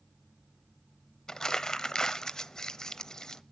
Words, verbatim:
(no speech)